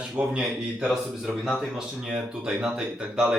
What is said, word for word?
siłownię i teraz sobie zrobię na tej maszynie, tutaj na tej i tak dalej.